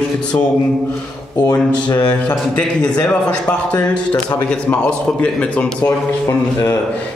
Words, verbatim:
gezogen und äh, ich habe die Decke hier selber verspachtelt. Das habe ich jetzt mal ausprobiert mit so einem Zeug von äh,